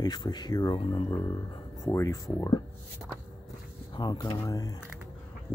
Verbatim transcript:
Page for Hero number four eighty-four. Hawkeye.